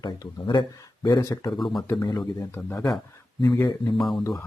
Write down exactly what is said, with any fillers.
ಆಯಿತು ಅಂತಂದರೆ ಬೇರೆ ಸೆಕ್ಟರ್ಗಳು ಮತ್ತೆ ಮೇಲೋಗಿದೆ ಅಂತಂದಾಗ ನಿಮಗೆ ನಿಮ್ಮ ಒಂದು